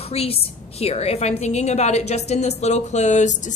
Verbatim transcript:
crease here. If I'm thinking about it just in this little closed